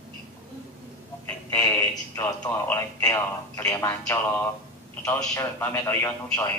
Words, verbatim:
Để chỉ tỏ tỏ ở lại theo để mà cho nó nó sẽ ba mẹ đó yêu nó rồi